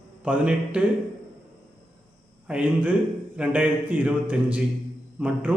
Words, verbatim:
பதினெட்டு ஐந்து ரெண்டாயிரத்தி இருபத்தஞ்சி மற்றும்